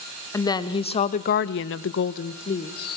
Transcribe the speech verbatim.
And then he saw the guardian of the Golden Fleece.